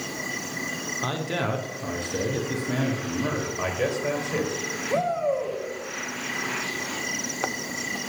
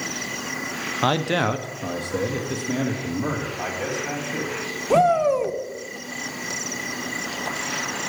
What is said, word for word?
I doubt, I said, if this man has been murdered. I guess that's it.